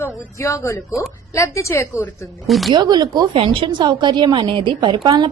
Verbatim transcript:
ఉద్యోగులకు లబ్ధి చేకూరుతుంది. ఉద్యోగులకు పెన్షన్ సౌకర్యం అనేది పరిపాలన